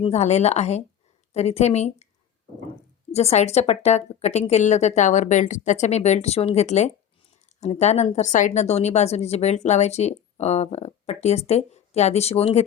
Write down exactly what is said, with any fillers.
झालेलं आहे. तर इथे मी जे साईडच्या पट्ट्या कटिंग केलेल्या होत्या त्यावर बेल्ट त्याचे मी बेल्ट शिवून घेतले आणि त्यानंतर साईडनं दोन्ही बाजूनी जी बेल्ट लावायची पट्टी असते ती आधी शिवून घेतली.